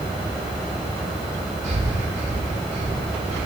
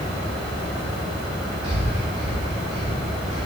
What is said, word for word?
(no speech)